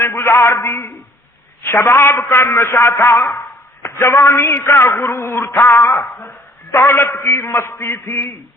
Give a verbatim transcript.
गुजार दी। शबाब का नशा था, जवानी का गुरूर था, दौलत की मस्ती थी।